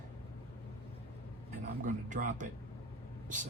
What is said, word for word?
And I'm going to drop it so